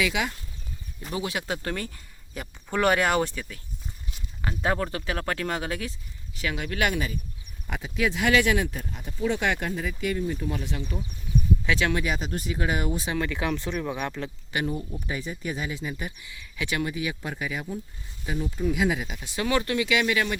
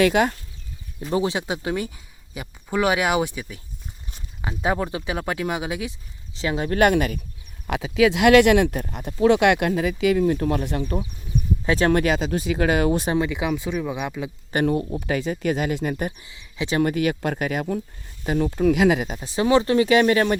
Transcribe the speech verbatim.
आहे का हे बघू शकतात तुम्ही, या फुलवाऱ्या अवस्थेत आहे आणि ताबडतोब त्याला पाठीमागं लगेच शेंगा बी लागणार आहेत. आता ते झाल्याच्यानंतर आता पुढं काय करणार आहे ते बी मी तुम्हाला सांगतो. ह्याच्यामध्ये आता दुसरीकडं ऊसामध्ये काम सुरू आहे बघा, आपलं तण उपटायचं. ते झाल्याच्यानंतर ह्याच्यामध्ये एक प्रकारे आपण तण उपटून घेणार आहेत. आता समोर तुम्ही कॅमेऱ्यामध्ये